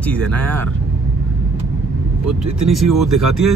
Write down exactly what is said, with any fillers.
चीज है ना यार, वो इतनी सी वो दिखाती है